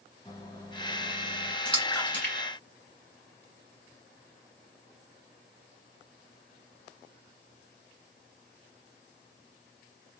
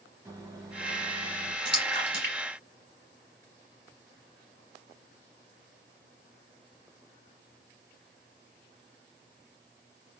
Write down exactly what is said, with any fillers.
(no speech)